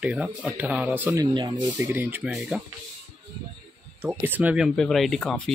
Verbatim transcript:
अठारह सौ निन्यानवे रुपये की रेंज में आएगा। तो इसमें भी हम पे वैरायटी काफ़ी